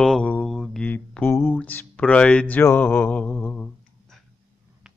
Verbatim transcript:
долгий путь пройдет.